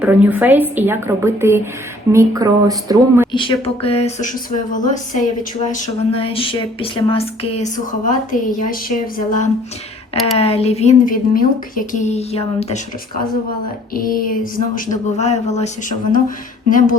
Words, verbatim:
про NewFace і як робити мікроструми. І ще поки сушу своє волосся, я відчуваю, що воно ще після маски суховате. І я ще взяла е, лівін від Milk, який я вам теж розказувала. І знову ж добиваю волосся, щоб воно не було